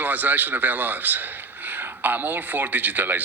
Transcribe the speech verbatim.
Digitalization of our lives. I'm all for digitalization.